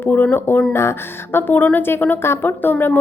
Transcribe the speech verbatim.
পুরনো ওড়না বা পুরনো যে কোনো কাপড় তোমরা